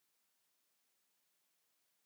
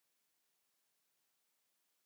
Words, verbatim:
(no speech)